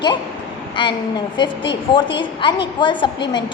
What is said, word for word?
Okay, and fifth, fourth is unequal supplementary